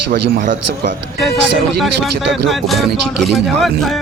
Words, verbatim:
शिवाजी महाराज चौकात सार्वजनिक स्वच्छतागृह उभारण्याची केली मागणी।